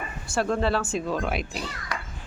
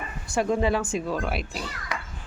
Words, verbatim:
Sagon na lang siguro, I think.